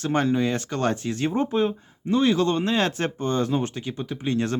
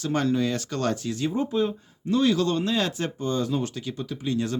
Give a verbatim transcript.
максимальної ескалації з Європою. Ну і головне, це, знову ж таки, потепління